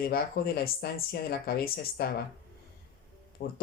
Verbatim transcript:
Debajo de la estancia de la cabeza estaba. Por